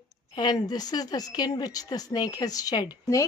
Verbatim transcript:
And this is the skin which the snake has shed. Snake